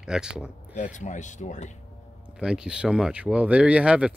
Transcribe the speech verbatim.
Excellent. That's my story. Thank you so much. Well, there you have it.